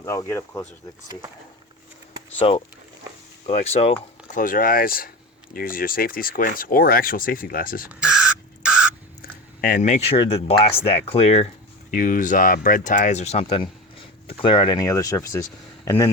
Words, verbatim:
I'll get up closer so they can see. So, go like so, close your eyes, use your safety squints or actual safety glasses. And make sure to blast that clear. Use uh, bread ties or something to clear out any other surfaces. And then